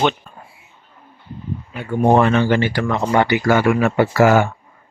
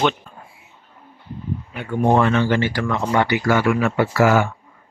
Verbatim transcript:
na gumawa ng ganito mga kamatik, lalo na pagka